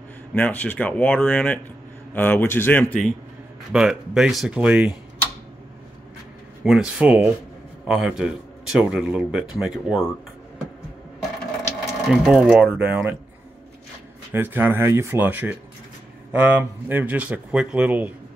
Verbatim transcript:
Now it's just got water in it, uh, which is empty. But basically, when it's full, I'll have to tilt it a little bit to make it work. And pour water down it. That's kind of how you flush it. Um, it was just a quick little